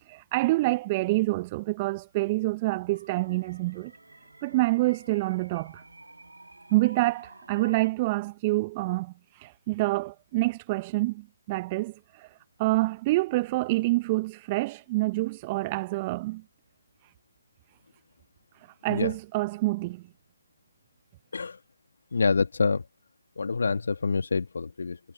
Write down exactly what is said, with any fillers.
I do like berries also because berries also have this tanginess into it, but mango is still on the top. With that, I would like to ask you uh, the next question, that is, uh, do you prefer eating fruits fresh in a juice or as a as a, Yeah, s- a smoothie? yeah, that's a wonderful answer from your side for the previous question.